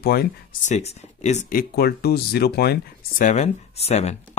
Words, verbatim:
point six is equal to zero point seven seven.